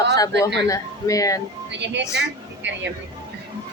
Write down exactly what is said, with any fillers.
สาบัวคนน่ะแม่นก็อย่าเฮ็ดนะกระเทียม